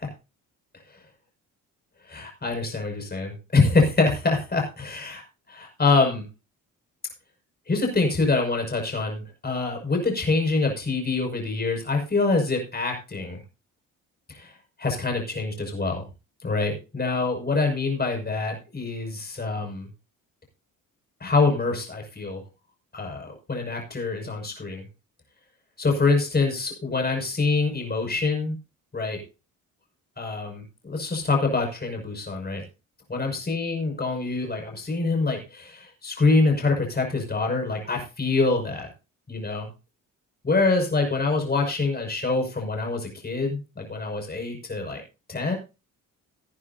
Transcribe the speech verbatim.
I understand what you're saying. Um, here's the thing too that I wanna touch on. Uh, with the changing of T V over the years, I feel as if acting has kind of changed as well, right? Now, what I mean by that is, um, how immersed I feel, uh, when an actor is on screen. So, for instance, when I'm seeing emotion, right? Um, let's just talk about Train to Busan, right? When I'm seeing Gong Yu, like I'm seeing him like scream and try to protect his daughter, like I feel that, you know? Whereas like when I was watching a show from when I was a kid, like when I was eight to like ten,